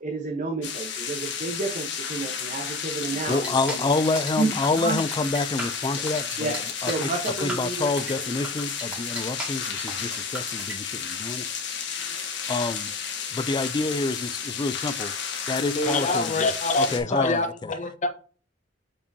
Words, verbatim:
It is a nomenclature. There's a big difference between an adjective and a noun. Well, I'll, I'll let him. I'll let him come back and respond to that. Yeah. So I think, I think by Charles' definition of the interruptions, which is disrespectful, then we shouldn't be doing it. Um, but the idea here is is, is really simple. That is politics. Okay. All right. Okay.